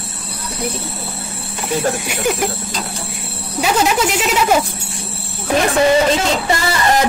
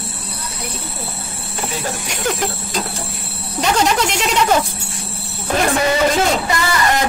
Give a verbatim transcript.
देखो देखो जैसे कि देखो एक एक का